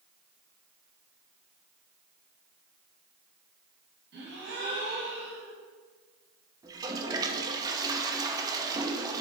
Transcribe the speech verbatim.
(no speech)